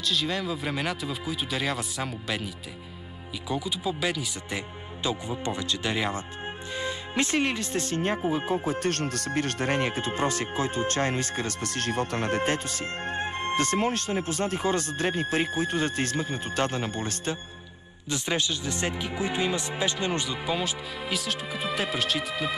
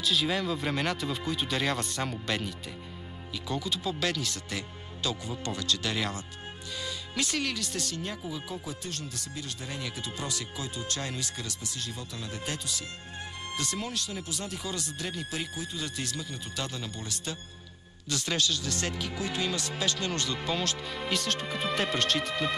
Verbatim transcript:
че живеем във времената, в които дарява само бедните. И колкото по-бедни са те, толкова повече даряват. Мислили ли сте си някога колко е тъжно да събираш дарения като просяк, който отчаяно иска да спаси живота на детето си? Да се молиш на непознати хора за дребни пари, които да те измъкнат от ада на болестта? Да срещаш десетки, които има спешна нужда от помощ и също като теб разчитат на